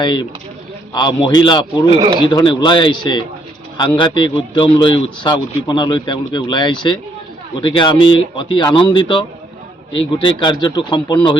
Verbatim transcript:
মহিলা পুৰুষ যিধৰণে ওলাই আহিছে সাংঘাতিক উদ্যম লৈ উৎসাহ উদ্দীপনা লৈ তেওঁলোকে ওলাই আহিছে। গতিকে আমি অতি আনন্দিত এই গোটেই কাৰ্যটো সম্পন্ন